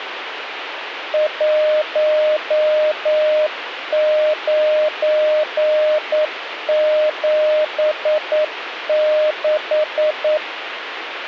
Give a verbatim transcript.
(no speech)